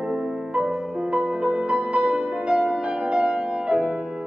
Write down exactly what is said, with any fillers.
(no speech)